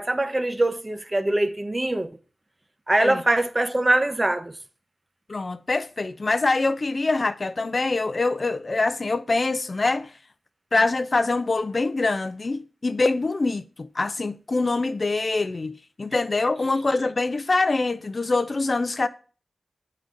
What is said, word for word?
Sabe aqueles docinhos que é de leite ninho? Aí ela Sim. faz personalizados. Pronto, perfeito. Mas aí eu queria, Raquel, também, eu, eu, eu, assim, eu penso, né? Para a gente fazer um bolo bem grande e bem bonito, assim, com o nome dele, entendeu? Uma coisa bem diferente dos outros anos que a